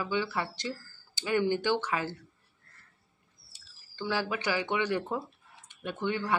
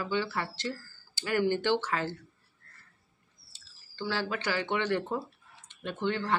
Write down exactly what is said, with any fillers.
বলে খাচ্ছি, আর এমনিতেও খাই। তোমরা একবার ট্রাই করে দেখো, এটা খুবই ভালো।